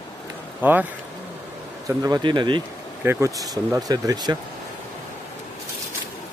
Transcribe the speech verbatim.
और चंद्रवती नदी के कुछ सुंदर से दृश्य।